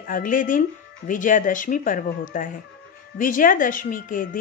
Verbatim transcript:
अगले दिन विजयादशमी पर्व होता है। विजयादशमी के दिन